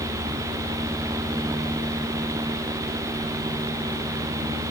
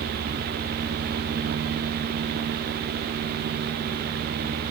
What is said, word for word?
(no speech)